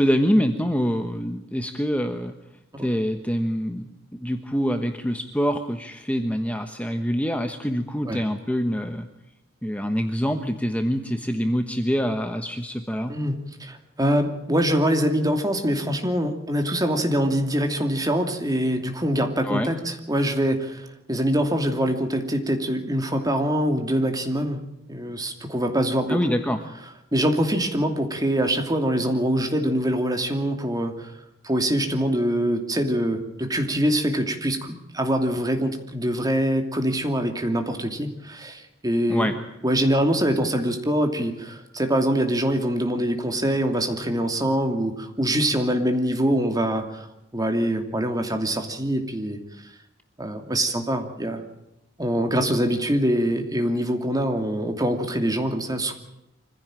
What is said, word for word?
d'amis maintenant au est-ce que, heu, tu es tu aimes du coup avec le sport que tu fais de manière assez régulière, est-ce que du coup tu es Ouais. un peu une, heu, un exemple et tes amis tu essaies de les motiver à à suivre ce pas-là? Mmh. Heu, ouais, je vais voir les amis d'enfance, mais franchement, on a tous avancé dans des directions différentes et du coup, on garde pas Ouais. contact. Ouais, je vais mes amis d'enfance, je vais devoir les contacter peut-être, une fois par an ou deux maximum, heu, s donc on va pas se voir Ah oui, beaucoup. d'accord. Mais j'en profite justement pour créer à chaque fois dans les endroits où je vais de nouvelles relations pour, heu, pour essayer justement de tu sais, de de cultiver ce fait que tu puisses co avoir de vraies cont de vraies connexions avec, heu, n'importe qui et Ouais. ouais, généralement, ça va être en salle de sport et puis, tu sais, par exemple, il y a des gens, ils vont me demander des conseils, on va s'entraîner ensemble ou ou juste si on a le même niveau, on va on va aller voilà, on va faire des sorties et puis, heu, ouais, c'est sympa. Il y a on grâce aux habitudes et et au niveau qu'on a, on on peut rencontrer des gens comme ça sou